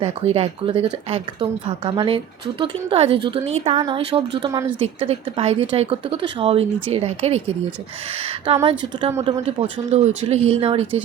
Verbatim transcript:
দেখো এই র্যাকগুলো দেখেছো একদম ফাঁকা, মানে জুতো কিন্তু আছে, জুতো নেই তা নয়, সব জুতো মানুষ দেখতে দেখতে পায়ে দিয়ে ট্রাই করতে করতে সবই নিচে র্যাকে রেখে দিয়েছে। তো আমার জুতোটা মোটামুটি পছন্দ হয়েছিল, হিল নেওয়ার ইচ্ছে